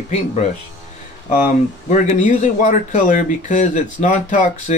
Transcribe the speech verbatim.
paintbrush. Um, we're going to use a watercolor because it's non-toxic.